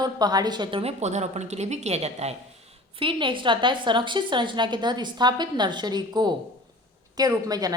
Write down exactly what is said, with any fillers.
और पहाड़ी क्षेत्रों में पौधारोपण के लिए भी किया जाता है। फिर नेक्स्ट आता है संरक्षित संरचना के तहत स्थापित नर्सरी को के रूप में जाना